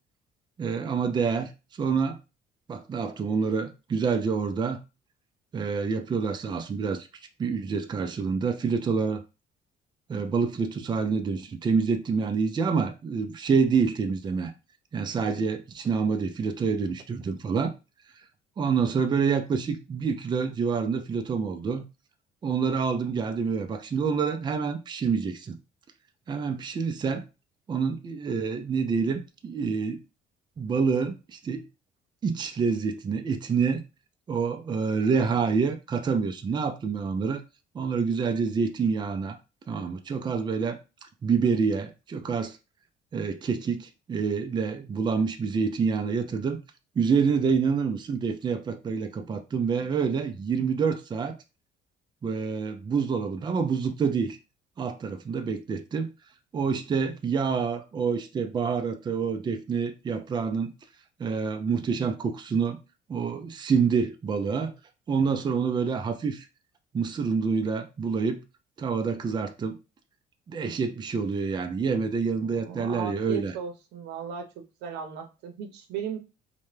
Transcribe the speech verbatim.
E, ama değer. Sonra bak ne yaptım, onları güzelce orada e, yapıyorlar sağ olsun. Biraz küçük bir ücret karşılığında. Filetolar, e, balık filetosu haline dönüştüm. Temizlettim yani iyice, ama e, şey değil temizleme. Yani sadece içine alma değil, filetoya dönüştürdüm falan. Ondan sonra böyle yaklaşık bir kilo civarında filetom oldu. Onları aldım geldim eve. Bak şimdi onları hemen pişirmeyeceksin. Hemen pişirirsen onun e, ne diyelim e, balığın işte iç lezzetini, etini, o e, rehayı katamıyorsun. Ne yaptım ben onları? Onları güzelce zeytinyağına, tamam mı? Çok az böyle biberiye, çok az e, kekik e, ile bulanmış bir zeytinyağına yatırdım. Üzerine de inanır mısın defne yapraklarıyla kapattım ve öyle yirmi dört saat e, buzdolabında, ama buzlukta değil, alt tarafında beklettim. O işte yağ, o işte baharatı, o defne yaprağının e, muhteşem kokusunu o sindi balığa. Ondan sonra onu böyle hafif mısır unuyla bulayıp tavada kızarttım. Dehşet bir şey oluyor yani. Yeme de yanında yat derler ya, öyle. Afiyet olsun. Vallahi çok güzel anlattın. Hiç benim